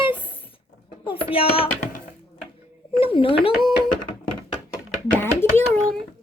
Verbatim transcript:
Yes. Of ya. No, no, no. Bang in your room.